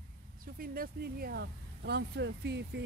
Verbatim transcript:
شوفي الناس اللي هي راهم في في